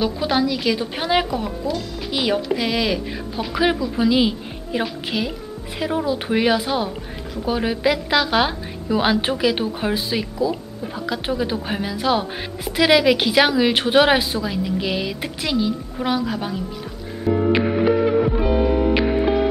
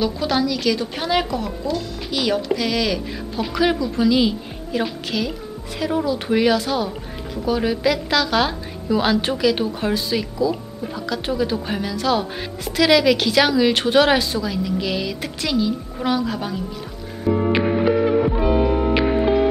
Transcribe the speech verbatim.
놓고 다니기에도 편할 것 같고 이 옆에 버클 부분이 이렇게 세로로 돌려서 그거를 뺐다가 이 안쪽에도 걸 수 있고 이 바깥쪽에도 걸면서 스트랩의 기장을 조절할 수가 있는 게 특징인 그런 가방입니다.